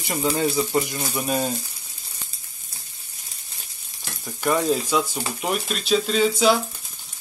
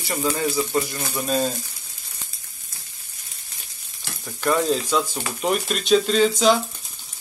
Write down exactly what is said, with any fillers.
Да не е запържено, да не е... Така, яйцата са готови. три-четири яйца.